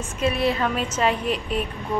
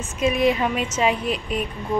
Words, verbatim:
इसके लिए हमें चाहिए एक गो